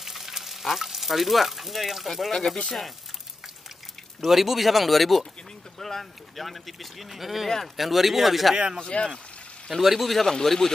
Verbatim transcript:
Ah, kali dua. Enggak, yang tebelan. Enggak bisa. dua ribu bisa, Bang? dua ribu. Ini yang tebelan, jangan yang tipis gini. Hmm. Yang dua ribu enggak iya, bisa. Gedean, maksudnya. Yang dua ribu bisa, Bang? dua ribu.